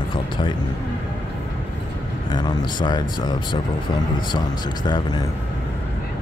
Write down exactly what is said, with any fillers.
They're called Titan. And on the sides of several phone booths on sixth Avenue.